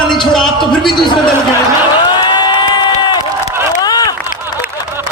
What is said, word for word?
नहीं छोड़ा आप तो फिर भी दूसरे दल के